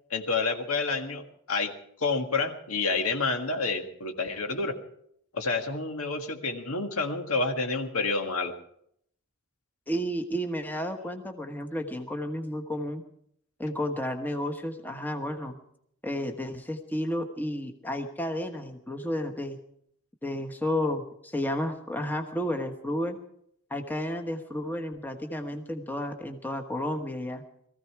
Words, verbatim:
en toda la época del año hay compra y hay demanda de frutas y verduras. O sea, eso es un negocio que nunca, nunca vas a tener un periodo malo. Y, y me he dado cuenta, por ejemplo, aquí en Colombia es muy común encontrar negocios, ajá, bueno, eh, de ese estilo, y hay cadenas incluso de, de, de eso, se llama, ajá, Fruver, el Fruver, hay cadenas de Fruver en prácticamente en toda, en toda Colombia ya.